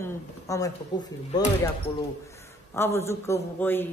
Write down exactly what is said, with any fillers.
am mai făcut filmări acolo. Am văzut că voi